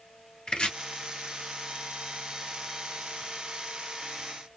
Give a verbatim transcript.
(no speech)